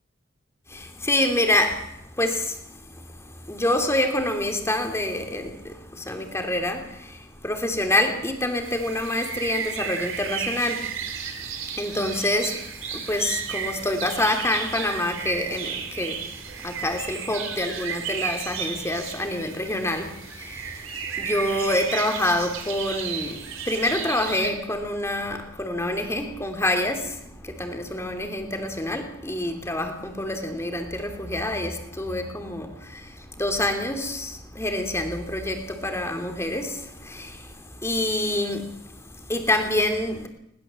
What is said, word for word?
Sí, mira, pues yo soy economista de, de- o sea, mi carrera profesional y también tengo una maestría en desarrollo internacional. Entonces, pues como estoy basada acá en Panamá, que, en- que acá es el hub de algunas de las agencias a nivel regional, yo he trabajado con, primero trabajé con una, con una O N G, con Hayas, que también es una O N G internacional y trabaja con población migrante y refugiada, y estuve como dos años gerenciando un proyecto para mujeres y, y también